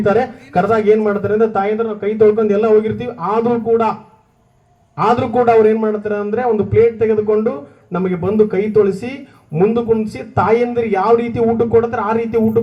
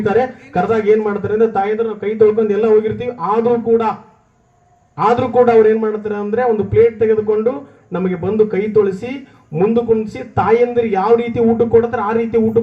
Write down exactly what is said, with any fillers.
ಕರೆದಾಗ ಏನ್ ಮಾಡ್ತಾರೆ ಅಂದ್ರೆ ತಾಯಂದ್ರ ಕೈ ತೊಳ್ಕೊಂಡು ಎಲ್ಲ ಹೋಗಿರ್ತೀವಿ, ಆದ್ರೂ ಕೂಡ ಆದ್ರೂ ಕೂಡ ಅವ್ರು ಏನ್ ಮಾಡ್ತಾರೆ ಅಂದ್ರೆ ಒಂದು ಪ್ಲೇಟ್ ತೆಗೆದುಕೊಂಡು ನಮಗೆ ಬಂದು ಕೈ ತೊಳಿಸಿ ಮುಂದೆ ಕುಣಿಸಿ ತಾಯಂದ್ರಿಗೆ ಯಾವ ರೀತಿ ಊಟ ಕೊಡ್ತಾರೆ ಆ ರೀತಿ ಊಟ